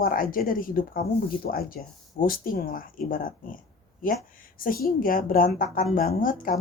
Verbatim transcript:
keluar aja dari hidup kamu begitu aja, ghosting lah ibaratnya ya, sehingga berantakan banget kamu